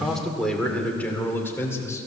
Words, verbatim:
cost of labor and of general expenses.